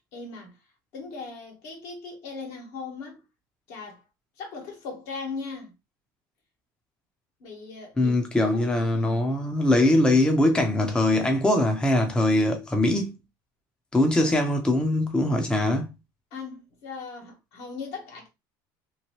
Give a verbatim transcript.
Em à, tính ra cái cái cái Elena Holmes á, chà, rất là thích phục trang nha. Bị ờ, bị Ừm, kiểu như là nó lấy lấy bối cảnh ở thời Anh Quốc à hay là thời ở Mỹ? Tú cũng chưa xem, Tú cũng, cũng hỏi Trà đó. anh ờ, hầu như tất cả